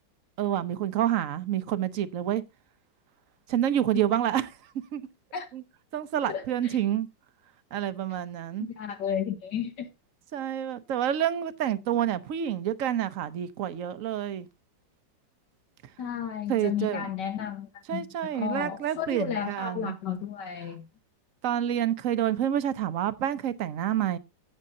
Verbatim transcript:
เออว่ะมีคนเข้าหามีคนมาจีบเลยเว้ยฉันต้องอยู่คนเดียวบ้างละต้องสลัดเพื่อนทิ้งอะไรประมาณนั้นยากเลยทีนี้ใช่แบบแต่ว่าเรื่องแต่งตัวเนี่ยผู้หญิงด้วยกันอะค่ะดีกว่าเยอะเลยใช่เคยเจอจะมีการแนะนำกันใช่ใช่แล้วก็แลกแลกเปลี่ยนช่วยดูแลกันภาพลักษณ์เราด้วยตอนเรียนเคยโดนเพื่อนผู้ชายถามว่าแป้งเคยแต่งหน้าไหม